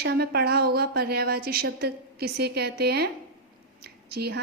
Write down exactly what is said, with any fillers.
कक्षा में पढ़ा होगा पर्यायवाची शब्द किसे कहते हैं? जी हाँ,